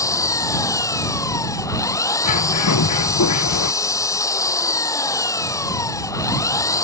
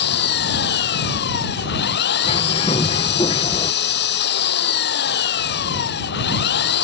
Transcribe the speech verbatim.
(no speech)